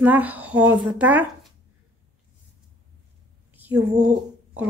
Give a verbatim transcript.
na rosa, tá? Que eu vou colocar